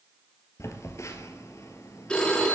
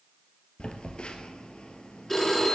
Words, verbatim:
(no speech)